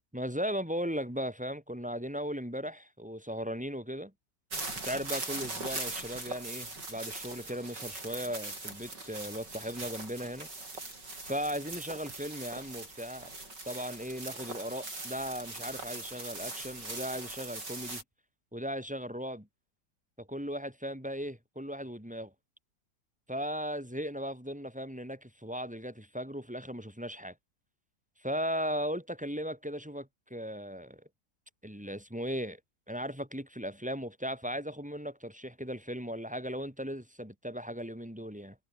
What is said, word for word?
ما زي ما بقول لك بقى فاهم، كنا قاعدين اول امبارح وسهرانين وكده. انت عارف بقى كل اسبوع انا والشباب يعني ايه بعد الشغل كده بنسهر شويه في البيت، آه، الواد صاحبنا جنبنا هنا. فعايزين نشغل فيلم يا عم وبتاع. طبعا ايه ناخد الاراء، ده مش عارف عايز يشغل اكشن، وده عايز يشغل كوميدي، وده عايز يشغل رعب. فكل واحد فاهم بقى ايه، كل واحد ودماغه. فزهقنا بقى، فضلنا فاهم نناكب في بعض لغايه الفجر، وفي الاخر ما شفناش حاجه. فقلت اكلمك كده اشوفك، آه، ال- اسمه ايه، انا عارفك ليك في الافلام وبتاع، فعايز اخد منك ترشيح كده الفيلم ولا حاجه، لو انت لسه بتتابع حاجه اليومين دول يعني.